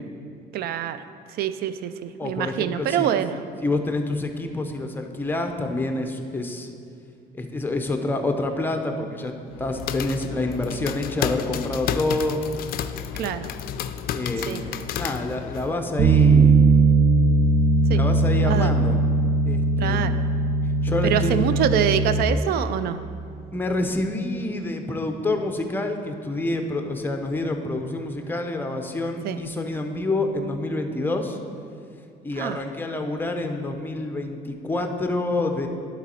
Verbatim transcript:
Claro, sí, sí, sí, sí, me O por imagino, ejemplo, pero bueno, si, si vos tenés tus equipos y los alquilás, también es, es, es, es otra, otra plata, porque ya estás, tenés la inversión hecha de haber comprado todo. claro, Eh, sí, Nada, la, la vas ahí, la sí, vas ahí vas dando, armando. Este, claro. yo ahora ¿Pero hace estoy, mucho te dedicas a eso o no? me recibí de productor musical, que estudié, pro- o sea, nos dieron producción musical, grabación y Sí. sonido en vivo en dos mil veintidós y Ah, arranqué a laburar en dos mil veinticuatro de